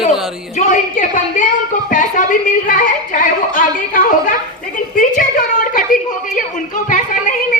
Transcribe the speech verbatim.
जो इनके बंदे हैं उनको पैसा भी मिल रहा है, चाहे वो आगे का होगा, लेकिन पीछे जो रोड कटिंग हो गई है उनको पैसा नहीं मिल